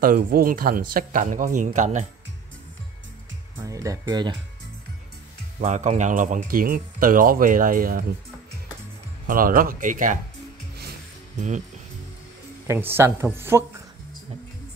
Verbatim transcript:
Từ vuông thành sắc cạnh, có nhìn cạnh này. Đấy, đẹp ghê nha. Và công nhận là vận chuyển từ đó về đây nó là rất là kỹ càng. Cây xanh thơm phức.